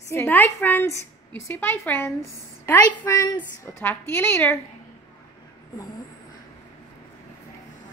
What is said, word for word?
Say, say bye, friends. You say bye, friends. Bye, friends. We'll talk to you later.